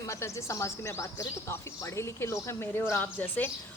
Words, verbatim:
माता जी समाज की मैं बात करें तो काफ़ी पढ़े लिखे लोग हैं मेरे और आप जैसे,